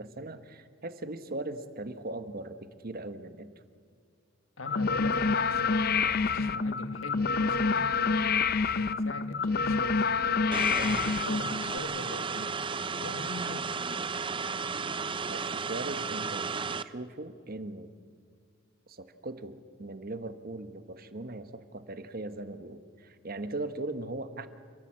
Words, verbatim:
بس انا بحس لويس سواريز تاريخه اكبر بكتير قوي من ايتو. عمل مهاجم حلو ساعد سواريز تشوفوا انه صفقته من ليفربول لبرشلونة هي صفقة تاريخية زي ما بيقولوا، يعني تقدر تقول ان هو